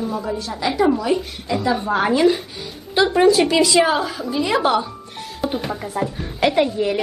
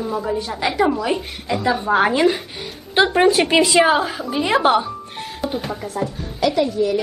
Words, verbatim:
много лежат. Это мой, это Ванин. Тут, в принципе, все Глеба. Тут показать. Это ель.